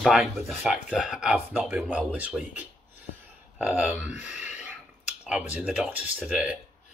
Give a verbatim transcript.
combined with the fact that I've not been well this week. Um, I was in the doctor's today